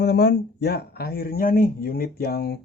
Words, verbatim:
teman-teman, ya akhirnya nih unit yang